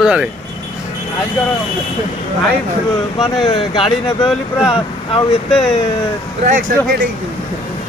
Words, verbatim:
भाई माने गाड़ी ने पूरा आ एते पूरा एक्साइटेड